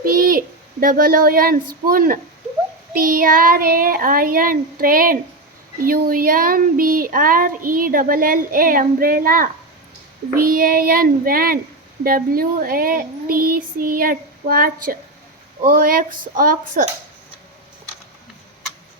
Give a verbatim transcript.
P O O N spoon, T R A I N train, U M B R E L L A umbrella, V A N van, W A T C H watch, O X ox,